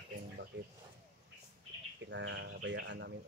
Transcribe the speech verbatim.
kung bakit pinabayaan namin